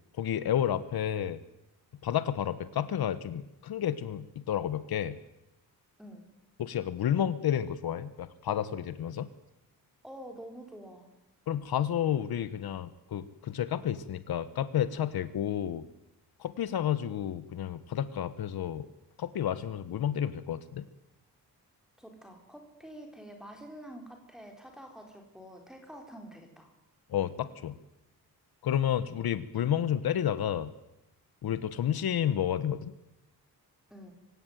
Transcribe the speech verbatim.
거기 애월 앞에 바닷가 바로 앞에 카페가 좀 큰 게 좀 있더라고 몇 개. 응. 혹시 약간 물멍 때리는 거 좋아해? 약간 바다 소리 들으면서? 어, 너무 좋아. 그럼 가서 우리 그냥 그 근처에 카페 있으니까 카페에 차 대고 커피 사가지고 그냥 바닷가 앞에서 커피 마시면서 물멍 때리면 될 것 같은데? 좋다. 커피 되게 맛있는 카페 찾아가지고 테이크아웃 하면 되겠다. 어, 딱 좋아. 그러면 우리 물멍 좀 때리다가 우리 또 점심 먹어야 되거든? 응.